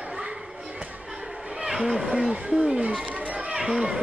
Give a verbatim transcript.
Hmm, hmm, hmm. Hmm.